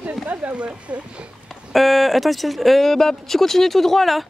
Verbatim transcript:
Euh, attends, euh, bah tu continues tout droit là.